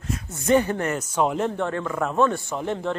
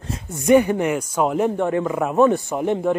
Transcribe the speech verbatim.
ذهن سالم داریم، روان سالم داریم.